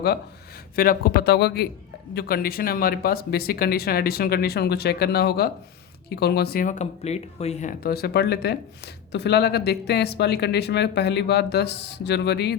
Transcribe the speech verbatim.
होगा। फिर आपको पता होगा कि जो कंडीशन है हमारे पास, बेसिक कंडीशन, एडिशनल कंडीशन, उनको चेक करना होगा कि कौन कौन सी हमें कंप्लीट हुई हैं। तो इसे पढ़ लेते हैं। तो फिलहाल अगर देखते हैं इस वाली कंडीशन में, पहली बार दस जनवरी